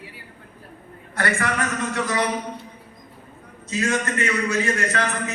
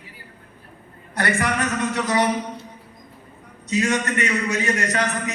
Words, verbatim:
അലക്സാണ്ടറിനെ സംബന്ധിച്ചിടത്തോളം ജീവിതത്തിന്റെ ഒരു വലിയ ദശാസന്ധി